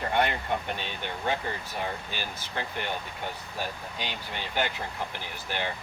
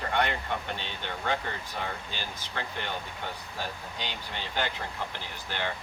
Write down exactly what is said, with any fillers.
Iron Company, their records are in Springfield because the, the Ames Manufacturing Company is there.